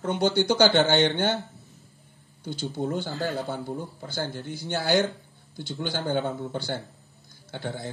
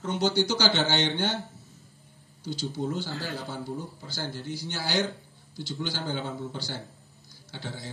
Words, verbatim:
Rumput itu kadar airnya tujuh puluh sampai delapan puluh persen. Jadi isinya air tujuh puluh sampai delapan puluh persen kadar air.